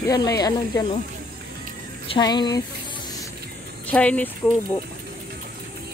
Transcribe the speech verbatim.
Yan, may ano dyan, oh. Chinese, Chinese kubo.